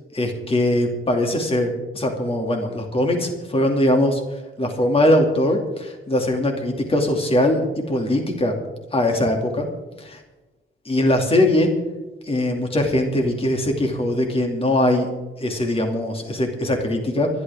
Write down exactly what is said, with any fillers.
es que parece ser, o sea, como, bueno, los cómics fueron, digamos, la forma del autor de hacer una crítica social y política a esa época. Y en la serie, eh, mucha gente vi que se quejó de que no hay ese, digamos, ese- esa crítica